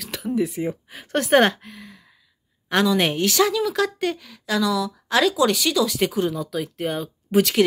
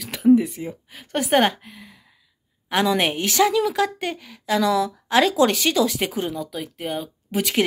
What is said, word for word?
言ったんですよ。そしたら、あのね、医者に向かって、あの、あれこれ指導してくるのと言って、ぶち切れ